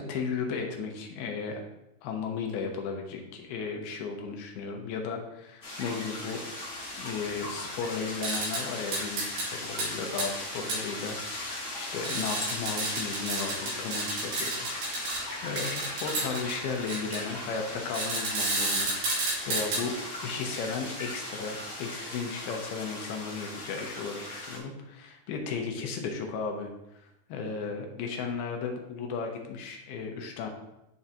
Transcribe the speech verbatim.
tecrübe etmek, eee, anlamıyla yapılabilecek, eee, bir şey olduğunu düşünüyorum. Ya da ne bileyim bu, eee, sporla ilgilenenler var ya, yürüyüş sporlarıyla, dağ sporlarıyla, işte mount mountaineering ne var, vulkanoloji yapıyordu. Eee, o tarz işlerle ilgilenen, hayatta kalma uzmanlarını veya bu işi seven ekstra, ekstrem işler seven insanların yapacağı iş olarak düşünüyorum. Bir de tehlikesi de çok abi. Eee, geçenlerde Uludağ'a gitmiş eee üç tane